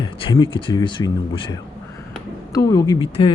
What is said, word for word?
재밌게 즐길 수 있는 곳이에요. 또 여기 밑에